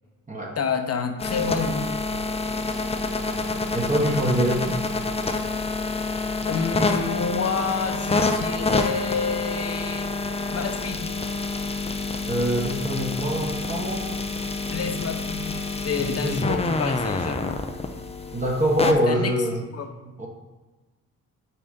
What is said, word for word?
Ouais. Tu as tu as un très bon Et toi, tu pourrais dire qui? Moi, je dirais Matuidi. Euh, technologiquement, Blaise Matuidi. C'est un joueur du Paris Saint-Germain. d'accord, ouais, C'est ouais, un je, ex-joueur.